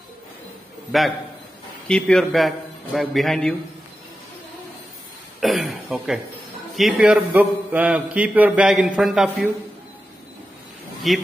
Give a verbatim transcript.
Bag. Keep your bag, bag behind you. Okay. Keep your book, uh, keep your bag in front of you.